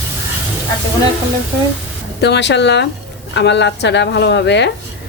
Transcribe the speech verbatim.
তো মাশাআল্লাহ আমার লাচ্চাটা ভালোভাবে